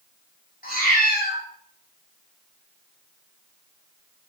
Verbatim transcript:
(no speech)